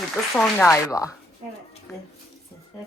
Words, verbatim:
Bu da son galiba. Evet.